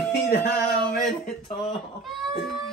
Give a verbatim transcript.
おめでとう。